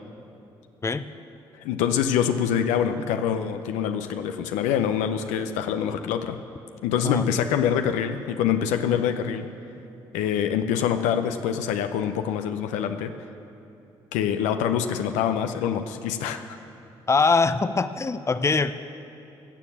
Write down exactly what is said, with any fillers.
Ok. Entonces yo supuse de que, ah, bueno, el carro tiene una luz que no le funciona bien o una luz que está jalando mejor que la otra. Entonces me Ajá. empecé a cambiar de carril y cuando empecé a cambiar de carril, eh, empiezo a notar después, o sea, ya con un poco más de luz más adelante, que la otra luz que se notaba más era un motociclista. Ah, ok.